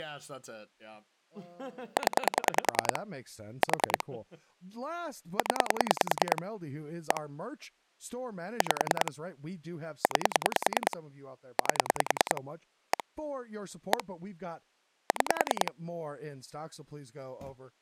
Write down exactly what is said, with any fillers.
Yes, that's it. Yeah. Right, that makes sense. Okay, cool. Last but not least is Garameldi, who is our merch store manager, and that is right. We do have sleeves. We're seeing some of you out there buying them. Thank you so much for your support, but we've got many more in stock, so please go over